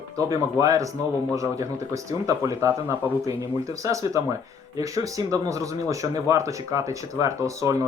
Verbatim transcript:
Тобі Магуайр знову може одягнути костюм та політати на павутині мультивсесвітами. Якщо всім давно зрозуміло, що не варто чекати четвертого сольного